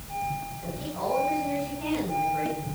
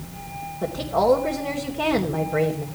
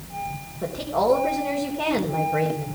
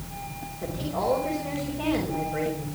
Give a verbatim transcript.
But take all the prisoners you can, my brave men.